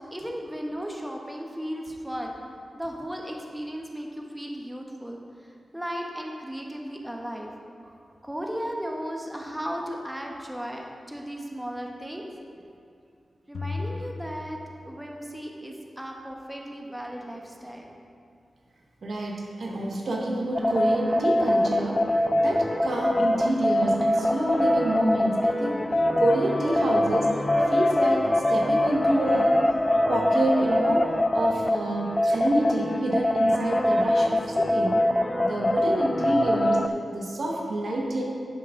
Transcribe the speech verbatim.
Even window shopping feels fun. The whole experience makes you feel youthful, light, and creatively alive. Korea knows how to add joy to these smaller things, reminding you that whimsy is a perfectly valid lifestyle. Right, and also talking about Korean tea culture, that calm interiors and slow living moments, I think Korean tea houses feels like stepping into a pocket, you know, of um, serenity hidden inside the rush of city. The wooden interiors, the soft lighting,